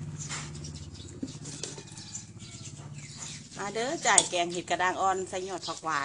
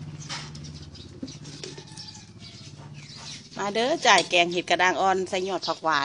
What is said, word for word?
มาเด้อจ่ายแกงเห็ดกระด้างอ่อนใส่หยอดผักหวาน